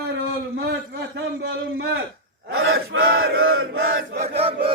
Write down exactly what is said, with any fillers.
Olmaz vatan bölünmez. Araşvar ölmez vatan bölünmez.